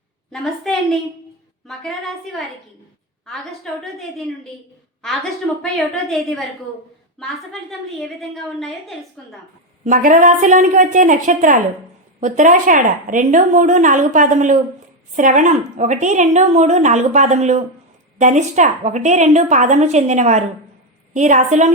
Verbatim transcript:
నమస్తే అండి. మకర రాశి వారికి ఆగస్టు ఒకటో తేదీ నుండి ఆగస్టు ముప్పై ఒకటో తేదీ వరకు మాస ఫలితములు ఏ విధంగా ఉన్నాయో తెలుసుకుందాం. మకర రాశిలోనికి వచ్చే నక్షత్రాలు ఉత్తరాషాఢ రెండు మూడు నాలుగు పాదములు, శ్రవణం ఒకటి రెండు మూడు నాలుగు పాదములు, ధనిష్ట ఒకటి రెండు పాదములు చెందినవారు ఈ రాశిలో